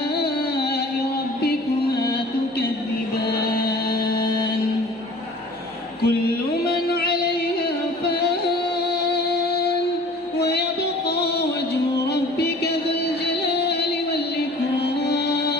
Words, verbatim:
ربكما تكذبان كل من عليها فان ويبقى وجه ربك ذو الجلال والإكرام